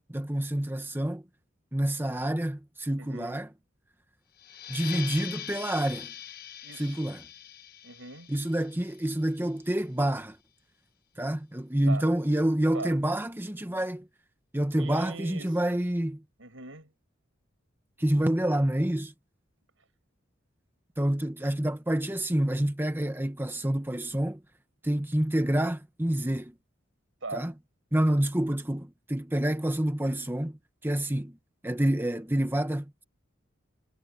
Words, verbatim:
da concentração nessa área Uhum. circular dividido pela área Isso. circular. Uhum. Isso daqui, isso daqui é o T barra, tá? Eu- E Tá. então, e é, o- e é o T Tá. barra que a gente vai, e é o T barra que a gente Isso. vai, Uhum. que a gente vai modelar, não é isso? Então, tu- acho que dá para partir assim, a gente pega a equação do Poisson, tem que integrar em Z, Tá. tá? Não, não, desculpa, desculpa. Tem que pegar a equação do Poisson, que é assim, é, de- é derivada